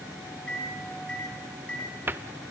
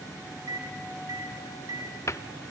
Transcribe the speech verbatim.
(no speech)